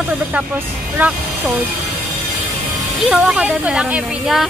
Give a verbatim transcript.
Tubig tapos rock salt. So ako din meron na. Yeah.